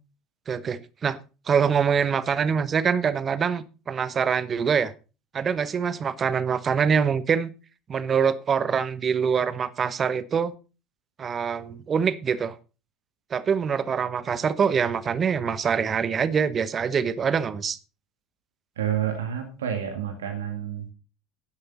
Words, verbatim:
Oke, oke. Nah, kalau ngomongin makanan nih Mas, saya kan kadang-kadang penasaran juga ya. Ada nggak sih Mas makanan-makanan yang mungkin menurut orang di luar Makassar itu um, unik gitu. Tapi menurut orang Makassar tuh ya makannya emang sehari-hari aja, biasa aja gitu. Ada nggak Mas? Eh, apa ya makanan?